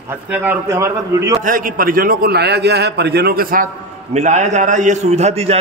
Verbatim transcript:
हत्या का आरोपी हमारे पास वीडियो है कि परिजनों को लाया गया है, परिजनों के साथ मिलाया जा रहा है, ये सुविधा दी जा